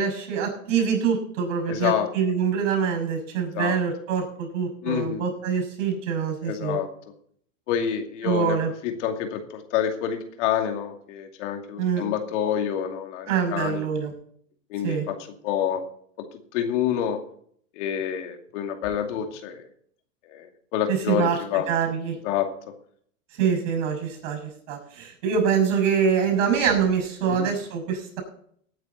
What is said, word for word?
Esci attivi tutto proprio, ti Esatto. attivi completamente, il cervello, il Esatto. corpo, tutto, una Mh-mh. botta di ossigeno, sì, sì. Esatto. Poi Ci io ne vuole. approfitto anche per portare fuori il cane, no, che c'è anche lo Mh. sgambatoio, no, l'area Eh beh, cane, allora. quindi Sì. faccio un po' un po' tutto in uno, e poi una bella doccia e e E si colazione che parte va. carichi. Esatto. Sì, sì, no, ci sta, ci sta. Io penso che da me hanno messo Mh-mh. adesso questa